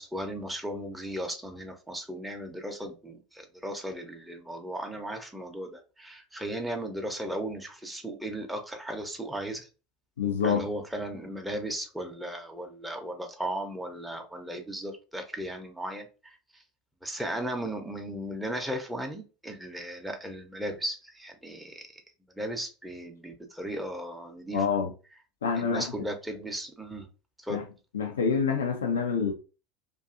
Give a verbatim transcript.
وهل المشروع مجزي أصلا هنا في مصر، ونعمل دراسة دراسة للموضوع. أنا معاك في الموضوع ده، خلينا نعمل دراسة الأول نشوف السوق إيه أكتر حاجة السوق عايزها، هل بالظبط. هو فعلا ملابس ولا ولا ولا طعام ولا ولا إيه بالظبط، أكل يعني معين. بس أنا من من من اللي أنا شايفه يعني ال- لا الملابس، يعني الملابس ب- ب- بطريقة نظيفة، اه فاحنا الناس كلها بتلبس. مم. اتفضل. محتاجين ان احنا مثلا نعمل